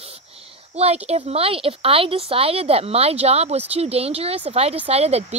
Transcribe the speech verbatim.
Like, if my, if I decided that my job was too dangerous, if I decided that being